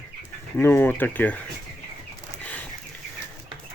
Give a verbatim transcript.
Ну, таке.